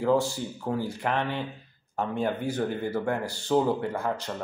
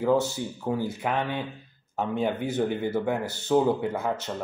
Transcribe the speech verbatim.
grossi con il cane, a mio avviso li vedo bene solo per la caccia alla